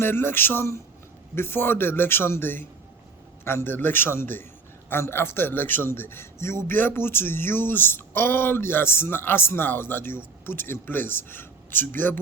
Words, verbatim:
Election, before the election day and the election day and after election day, you will be able to use all the arsenals that you've put in place to be able